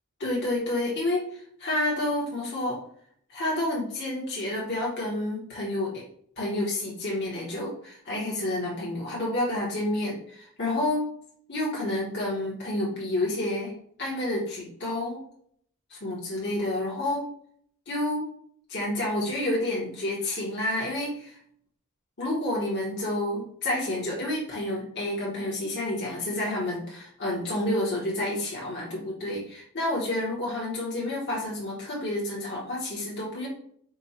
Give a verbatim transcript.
对对对，因为他都怎么说，他都很坚决的不要跟朋友诶朋友 C 见面嘞，就那一开始的男朋友，他都不要跟他见面，然后又可能跟朋友 B 有一些暧昧的举动什么之类的，然后又讲讲，我觉得有点绝情啦，因为如果你们都在一起很久，因为朋友 A 跟朋友 C 像你讲的是在他们嗯中六的时候就在一起了嘛，对不对？那我觉得，如果他们中间没有发生什么特别的争吵的话，其实都不用。